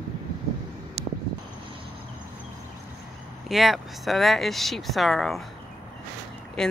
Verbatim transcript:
Yep, so that is sheep sorrel.